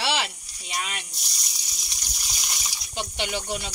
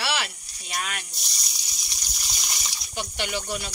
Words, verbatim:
Ayan. Pagtulugo na